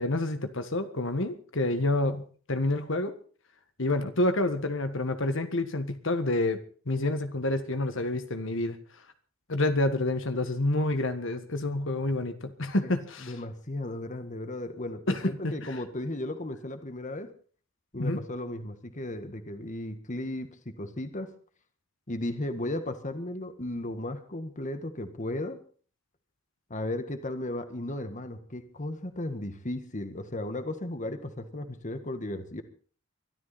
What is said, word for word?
Eh, No sé si te pasó, como a mí, que yo terminé el juego y bueno, tú acabas de terminar, pero me aparecían clips en TikTok de misiones secundarias que yo no las había visto en mi vida. Red Dead Redemption dos es muy grande, es, es un juego muy bonito. Es demasiado grande, brother. Bueno, te cuento que como te dije, yo lo comencé la primera vez y me Ujú. pasó lo mismo. Así que de, de que vi clips y cositas y dije, voy a pasármelo lo más completo que pueda, a ver qué tal me va. Y no, hermano, qué cosa tan difícil. O sea, una cosa es jugar y pasarse las misiones por diversión.